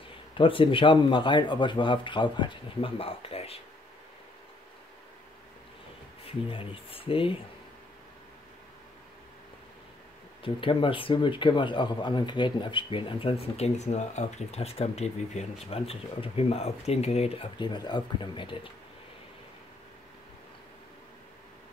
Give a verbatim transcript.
Trotzdem schauen wir mal rein, ob er es überhaupt drauf hat. Das machen wir auch gleich. Finalize. So können wir es, somit können wir es auch auf anderen Geräten abspielen. Ansonsten ging es nur auf den Tascam D W vierundzwanzig oder wie man auf dem Gerät, auf dem ihr es aufgenommen hättet.